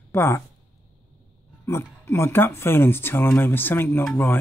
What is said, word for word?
But my, my gut feeling's telling me there's something not right.